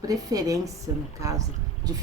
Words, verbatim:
preferência, no caso, de